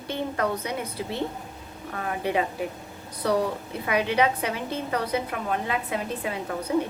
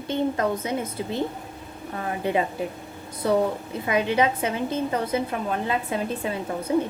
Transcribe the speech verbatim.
fifteen thousand is to be uh, deducted. So if I deduct seventeen thousand from one lakh seventy-seven thousand, it